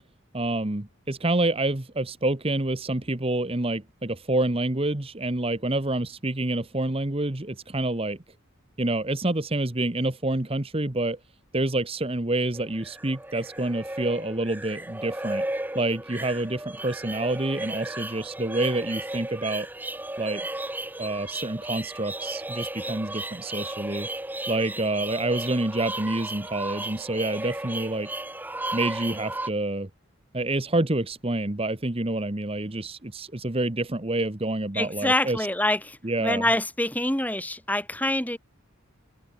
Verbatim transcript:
Um, it's kind of like I've I've spoken with some people in like like a foreign language, and like whenever I'm speaking in a foreign language, it's kind of like, you know, it's not the same as being in a foreign country, but there's like certain ways that you speak that's going to feel a little bit different. Like you have a different personality, and also just the way that you think about like uh, certain constructs just becomes different socially. Like uh, like I was learning Japanese in college, and so yeah, it definitely like made you have to. It's hard to explain, but I think you know what I mean. Like it just it's it's a very different way of going about life. It's, Exactly. Like when yeah, I speak English, I kind of